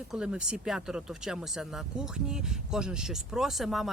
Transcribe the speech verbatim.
Коли ми всі п'ятеро товчемося на кухні, кожен щось просить, мама